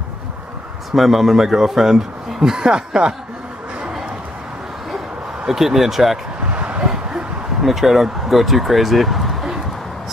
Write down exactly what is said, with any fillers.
It's my mom and my girlfriend. They keep me in check. Make sure I don't go too crazy.